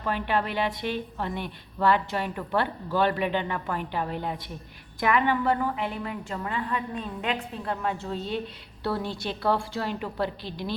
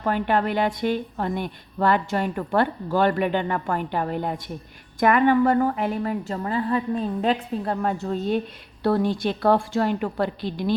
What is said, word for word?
Point આવેલા છે અને વાત જોઈન્ટ ઉપર ગોલ બ્લેડરના પોઈન્ટ આવેલા છે। ચાર નંબરનો એલિમેન્ટ જમણા હાથની ઇન્ડેક્સ ફિંગરમાં જોઈએ તો નીચે કફ જોઈન્ટ ઉપર કિડની